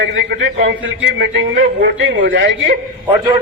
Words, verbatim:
executive council की meeting में voting हो जाएगी और जो